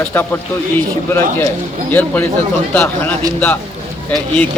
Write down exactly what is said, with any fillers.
ಕಷ್ಟಪಟ್ಟು ಈ ಶಿಬಿರಕ್ಕೆ ಏರ್ಪಡಿಸಿದಂಥ ಹಣದಿಂದ ಈ